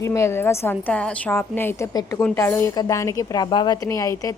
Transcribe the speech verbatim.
మీదుగా సొంత షాప్ని అయితే పెట్టుకుంటాడు. ఇక దానికి ప్రభావతిని అయితే